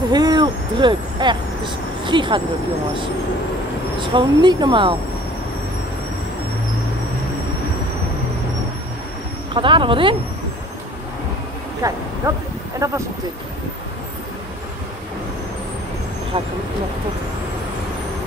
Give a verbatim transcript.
Heel druk, echt. Het is gigadruk, jongens. Het is gewoon niet normaal. Gaat aardig wat in. Kijk, dat, en dat was een tik. Dan ga ik hem nog tot